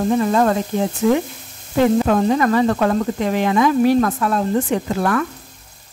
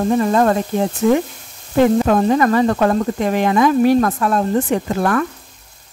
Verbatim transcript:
வந்து நல்லா வதக்கியாச்சு. இப்போ இந்த வந்து நம்ம இந்த குழம்புக்கு தேவையான மீன் மசாலா வந்து சேர்த்துடலாம்.